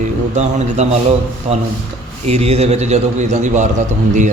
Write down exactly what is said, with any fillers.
ਉੱਦਾਂ ਹੁਣ ਜਿੱਦਾਂ ਮੰਨ ਲਓ ਤੁਹਾਨੂੰ ਏਰੀਏ ਦੇ ਵਿੱਚ ਜਦੋਂ ਕੋਈ ਇੱਦਾਂ ਦੀ ਵਾਰਦਾਤ ਹੁੰਦੀ ਹੈ